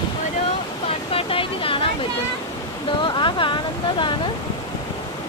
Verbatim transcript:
ഓരോ പാട്ട് പാട്ടായിട്ട് കാണാൻ പറ്റും. ആ കാണുന്നതാണ്